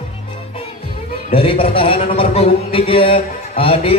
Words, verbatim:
Dari pertahanan nomor punggung tiga Adi